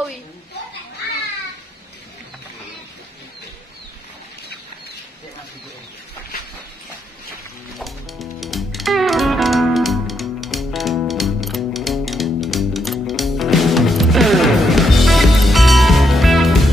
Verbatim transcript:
Ôi.